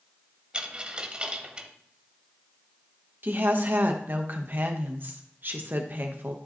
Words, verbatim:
"He has had no companions," she said painfully.